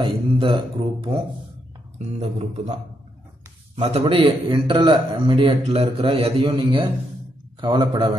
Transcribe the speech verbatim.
இந்த குரூப்பும் இந்த குரூப்பு தான். மற்றபடி இன்டர்மீடியேட்டில் இருக்கிற எதையும் நீங்கள் கவலைப்பட வேண்டாம்.